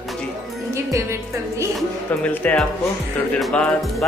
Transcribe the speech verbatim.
जी, इनकी फेवरेट सब्जी। तो मिलते हैं आपको थोड़ी देर बाद।